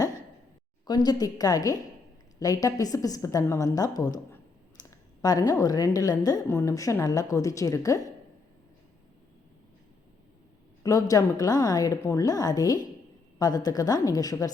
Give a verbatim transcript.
கொஞ்சம் திக்காகி லைட்டாக பிசு பிசுப்பு தன்மை வந்தால் போதும். பாருங்கள், ஒரு ரெண்டுலேருந்து மூணு நிமிஷம் நல்லா கொதிச்சு இருக்குது. குலோப் ஜாமுக்கெலாம் எடுப்போம்ல, அதே பதத்துக்கு தான் நீங்கள் சுகர்